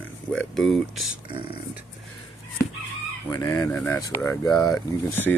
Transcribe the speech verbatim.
and wet boots, and went in, and that's what I got. You can see